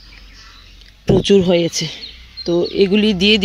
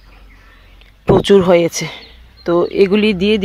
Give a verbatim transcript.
প্রচুর হয়েছে, তো এগুলি দিয়ে